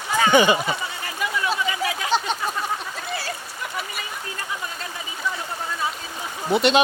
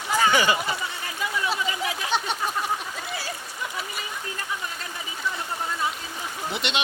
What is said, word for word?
Wala ka magaganda, wala maganda dyan. Kami na yung pinaka magaganda dito. Ano pa ba hanapin mo? Buti na